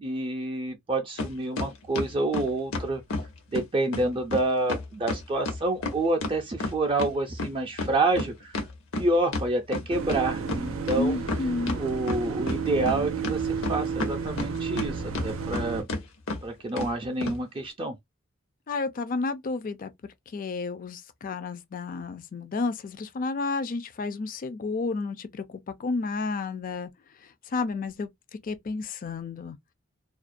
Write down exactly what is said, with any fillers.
e pode sumir uma coisa ou outra, dependendo da da situação, ou até se for algo, assim, mais frágil, pior, pode até quebrar. Então, o o ideal é que você faça exatamente isso, até para para que não haja nenhuma questão. Ah, eu estava na dúvida, porque os caras das mudanças, eles falaram: "Ah, a gente faz um seguro, não te preocupa com nada", sabe, mas eu fiquei pensando.